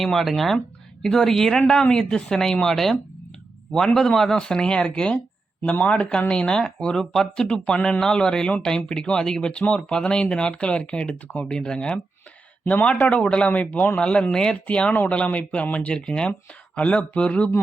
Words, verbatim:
மாடுங்க. இது ஒரு இரண்டாம் ஈத்து சினை மாடு. ஒன்பது மாதம் சினையாக இருக்குது. இந்த மாடு கண்ணினா ஒரு பத்து டு பன்னெண்டு நாள் வரையிலும் டைம் பிடிக்கும். அதிகபட்சமாக ஒரு பதினைந்து நாட்கள் வரைக்கும் எடுத்துக்கும் அப்படின்றாங்க. இந்த மாட்டோட உடலமைப்பும் நல்ல நேர்த்தியான உடலமைப்பு அமைஞ்சிருக்குங்க. நல்ல பெரும்